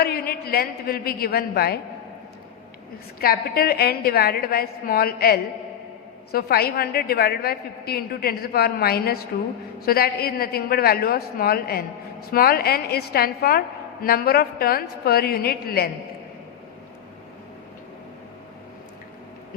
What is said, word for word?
unit length will be given by capital N divided by small l. So five hundred divided by fifty into ten to the power minus two. So that is nothing but value of small n. Small n is stand for number of turns per unit length.